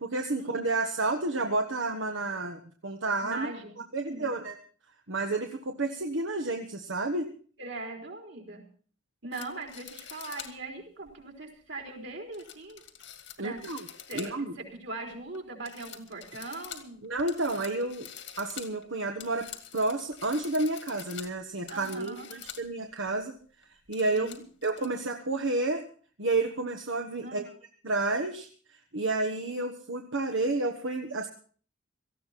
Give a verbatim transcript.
Porque assim, quando é assalto, já bota a arma na. Ponta a arma, Imagina. já perdeu, né? Mas ele ficou perseguindo a gente, sabe? Credo, amiga. Não, mas deixa eu te falar. E aí, como que você saiu dele, assim? Pra... Então, Você, não. você pediu ajuda, bateu em algum portão? Não, então, aí eu, assim, meu cunhado mora próximo, antes da minha casa, né? Assim, a caminho Aham, antes da minha casa. E aí eu, sim. eu comecei a correr, e aí ele começou a vir, a Aham. vir atrás, e aí eu fui, parei, eu fui assim,